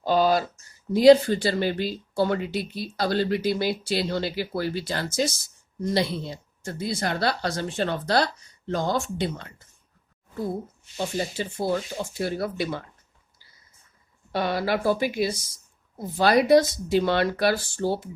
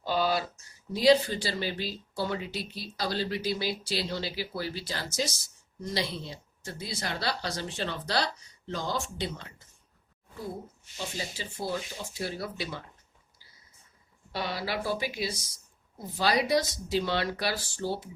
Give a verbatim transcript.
और near future में भी कमोडिटी की अवेलेबिलिटी में चेंज होने के कोई भी चांसेस नहीं है। तो these are the assumption of the law of demand. two of lecture fourth of theory of demand. Uh, now topic is, why does demand curve slope